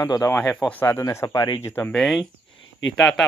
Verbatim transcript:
Vou dar uma reforçada nessa parede também. E tá, tá